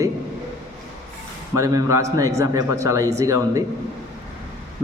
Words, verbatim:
మరి మేము రాసిన ఎగ్జామ్ పేపర్ చాలా ఈజీగా ఉంది.